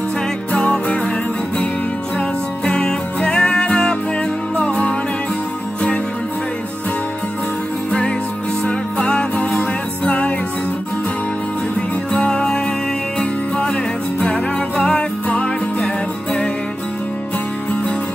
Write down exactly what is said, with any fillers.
tanked over and he just can't get up in the morning. Genuine face, grace for survival. It's nice to be liked, but it's better by far to get paid.